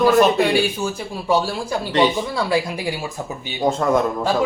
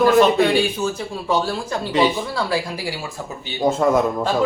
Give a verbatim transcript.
Software issue হচ্ছে, কোনো problem হচ্ছে, আপনি কল করবেন, আমরা এখান থেকে রিমোট সাপোর্ট দিয়ে দেব। অসাধারণ অসাধারণ।